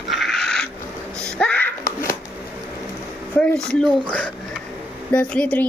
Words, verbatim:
First look. That's literally